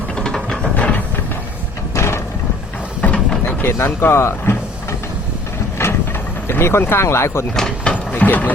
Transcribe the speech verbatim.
ในเขตนั้นก็จะมีค่อนข้างหลายคนครับในเขตเมือง